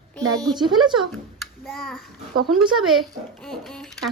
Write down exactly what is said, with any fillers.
Bag গুছিয়ে ফেলেছো? কখন গুছাবে?